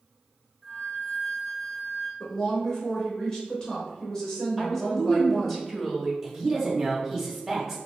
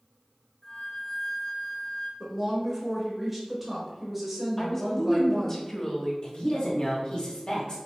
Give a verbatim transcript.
But long before he reached the top, he was ascending one by one. I was a woman particularly. If he doesn't know, he suspects.